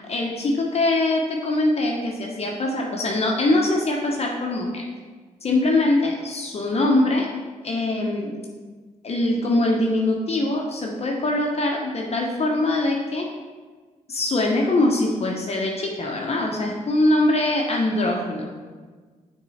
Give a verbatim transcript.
El chico que te comenté que se hacía pasar, o sea, no, él no se hacía pasar por mujer, simplemente su nombre, eh, el, como el diminutivo, se puede colocar de tal forma de que suene como si fuese de chica, ¿verdad? O sea, es un nombre andrógino.